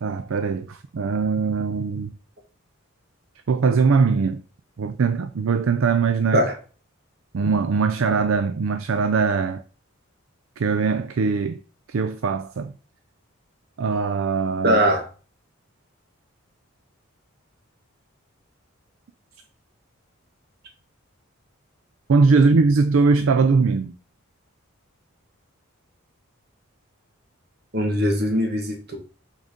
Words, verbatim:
Tá, peraí. Ahn, acho que vou fazer uma minha. Vou tentar, vou tentar imaginar Tá. uma, uma charada, uma charada que eu, que, que eu faça. Ah, Tá. quando Jesus me visitou, eu estava dormindo. Quando Jesus me visitou.